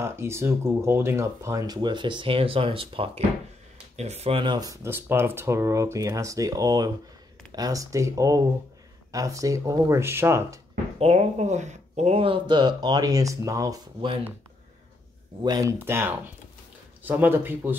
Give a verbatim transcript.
Izuku holding a punch with his hands on his pocket in front of the spot of Todoroki as they all as they all as they all were shocked. All all of the audience mouth went went down. Some of the people